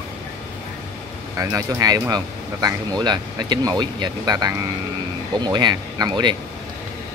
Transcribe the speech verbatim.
À, nơi số hai đúng không? Ta tăng số mũi lên, nó chín mũi, giờ chúng ta tăng bốn mũi ha, năm mũi đi.